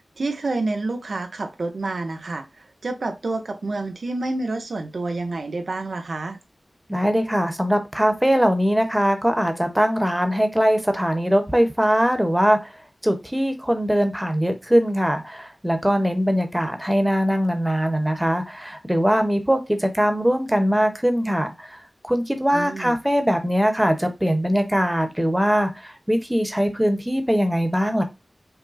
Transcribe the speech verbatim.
ที่เคยเน้นลูกค้าขับรถมานะคะจะปรับตัวกับเมืองที่ไม่มีรถส่วนตัวยังไงได้บ้างล่ะคะได้เลยค่ะสำหรับคาเฟเหล่านี้นะคะก็อาจจะตั้งร้านให้ใกล้สถานีรถไฟฟ้าหรือว่าจุดที่คนเดินผ่านเยอะขึ้นค่ะแล้วก็เน้นบรรยากาศให้น่านั่งนานๆนะนะคะหรือว่ามีพวกกิจกรรมร่วมกันมากขึ้นค่ะคุณคิดว่าอืมคาเฟแบบเนี้ยค่ะจะเปลี่ยนบรรยากาศหรือว่าวิธีใช้พื้นที่ไปยังไงบ้างล่ะ